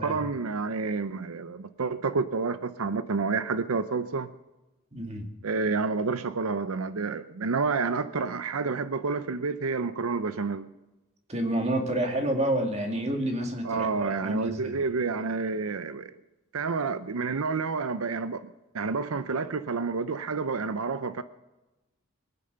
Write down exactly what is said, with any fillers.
مؤخرا يعني بطلت اكل طواجن خاصة عامة او اي حاجة فيها صلصة. مم. آه، يعني ما بقدرش اكلها ابدا عادي. انما يعني اكتر حاجة بحب اكلها في البيت هي المكرونة البشاميل. طيب معمولة بطريقة حلوة بقى ولا يعني يقول لي مثلا الطريقة اه بتاعتك يعني عاملة ازاي؟ والدتي يعني فاهم. أنا من النوع اللي هو انا ب... يعني ب... يعني بفهم في الاكل، فلما بدوق حاجة ب... يعني بعرفها.